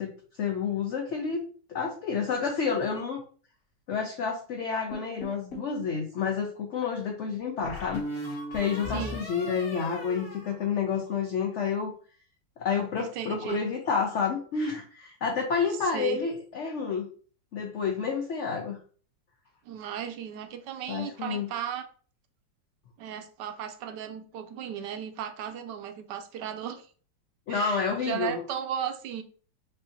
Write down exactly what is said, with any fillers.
Você, você usa que ele aspira. Só que assim, eu, eu não. Eu acho que eu aspirei água nele umas duas vezes, mas eu fico com nojo depois de limpar, sabe? Que aí junta sujeira e água e fica aquele negócio nojento, aí eu, aí eu pro, procuro evitar, sabe? Até pra limpar Sim. ele é ruim, depois, mesmo sem água. Imagina, aqui também pra limpar, é, a aspirador é um pouco ruim, né? Limpar a casa é bom, mas limpar aspirador não, é horrível. Já não é tão bom assim.